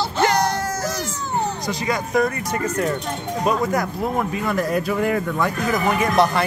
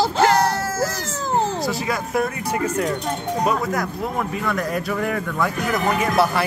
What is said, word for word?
Yes! Wow. So she got thirty tickets there. But with that blue one being on the edge over there, the likelihood of one getting behind